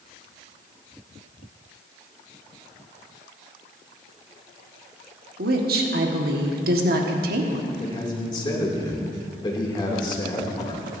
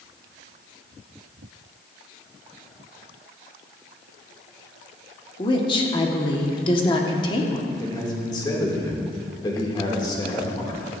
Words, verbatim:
which I believe does not contain one. It has been said of him that he had a sad heart.